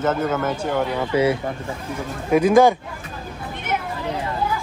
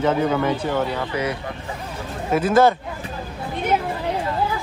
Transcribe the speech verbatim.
पंजाबियों का मैच है और यहाँ पे तेजिंदर